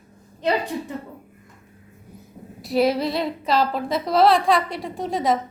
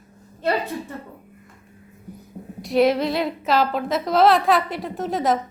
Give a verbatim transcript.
এবার চুপ থাকো। টেবিলের কাপড় দেখো বাবা, থাক, এটা তুলে দাও।